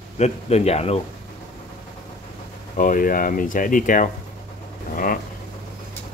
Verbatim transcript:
rất đơn giản luôn. Rồi mình sẽ đi keo đó.